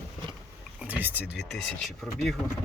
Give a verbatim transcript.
двісті дві тисячі пробігу.